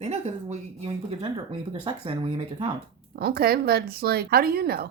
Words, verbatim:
They know because when you, when you put your gender, when you put your sex in, when you make your count. Okay, but it's like, how do you know?